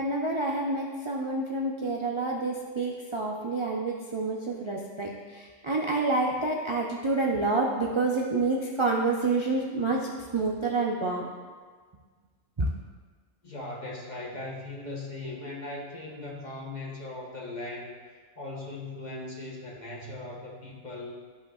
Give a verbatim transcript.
Whenever I have met someone from Kerala, they speak softly and with so much of respect. And I like that attitude a lot because it makes conversations much smoother and warm. Yeah, that's right. I feel the same. And I think the calm nature of the land also influences the nature of the people.